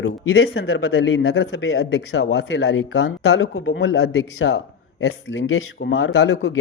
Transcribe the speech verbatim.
ಇದೇ ಸಂದರ್ಭದಲ್ಲಿ ನಗರಸಭೆ ಅಧ್ಯಕ್ಷ ವಾಸೇಲ್ ಅಲಿ ಖಾನ್, ತಾಲೂಕು ಬೊಮ್ಮಲ್ ಅಧ್ಯಕ್ಷ ಎಸ್ ಲಿಂಗೇಶ್ ಕುಮಾರ್, ತಾಲೂಕು